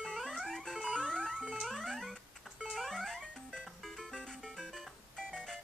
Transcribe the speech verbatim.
(no speech)